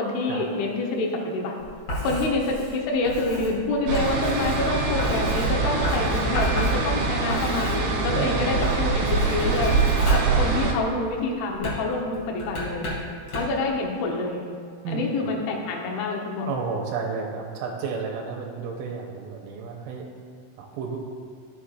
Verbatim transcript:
ที่เน้นทฤษฎีกับปฏิบัติคนที่เน้นทฤษฎีก็คือยืนพูดได้เลยว่าต้นไม้จะต้องปลูกแบบนี้จะต้องใส่ถุงแบบนี้จะต้องใช้น้ำประมาณนี้แล้วตัวเองก็ได้จะพูดเป็นจริงๆเลยคนที่เขารู้วิธีทำแล้วเขาลงมือปฏิบัติเลยเขาจะได้เห็นผลเลยอันนี้คือมันแตกต่างกันมากเลยคุณหมอโอ้ใช่เลยครับชัดเจนเลยครับถ้าเป็นยกตัวอย่างแบบนี้ว่าให้พูด